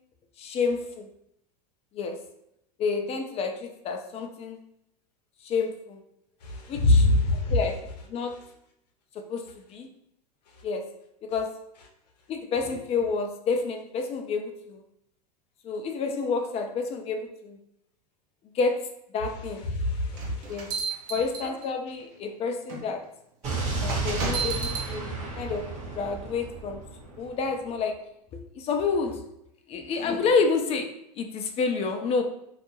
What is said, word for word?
shameful. Yes, they tend to like treat it as something shameful, which I feel like it's not supposed to be. Yes, because if the person feel once, definitely the person will be able to to if the person works hard, the person will be able to get that thing. Yes. For instance, probably a person that uh, they're not able to kind of graduate from school. That's more like some people would. I I would not even say it is failure. No,